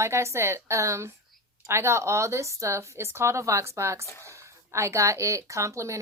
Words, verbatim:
Like I said, um, I got all this stuff. It's called a Voxbox. I got it complimentary.